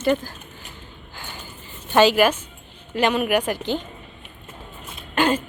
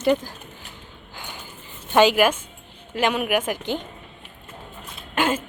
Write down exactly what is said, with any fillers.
এটা তো থাই গ্রাস, লেমন গ্রাস আর কি।